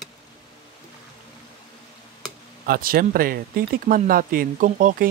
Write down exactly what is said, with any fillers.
At syempre, titikman natin kung okay